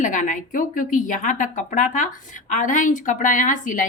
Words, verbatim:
लगाना है। क्यों? क्योंकि यहाँ तक कपड़ा था, आधा इंच कपड़ा यहाँ सिलाई